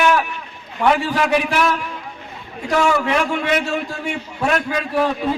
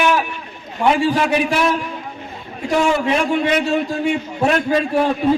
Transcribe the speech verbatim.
वाढदिवसाकरिता इथं वेळातून वेळ देऊन तुम्ही बराच वेळ तुम्ही